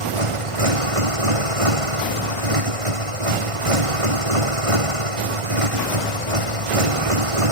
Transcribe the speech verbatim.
(no speech)